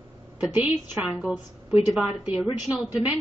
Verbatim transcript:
For these triangles, we divided the original dimension